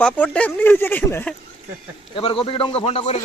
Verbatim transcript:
পাপড়টা এমনি হয়েছে কেন? এবার গোপীকে ডমকে ফোনটা করে